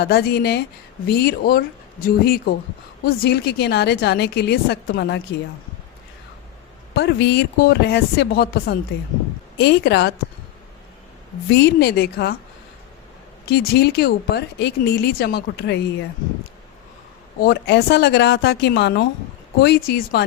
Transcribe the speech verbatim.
दादाजी ने वीर और जूही को उस झील के किनारे जाने के लिए सख्त मना किया, पर वीर को रहस्य बहुत पसंद थे। एक रात वीर ने देखा कि झील के ऊपर एक नीली चमक उठ रही है और ऐसा लग रहा था कि मानो कोई चीज़ पानी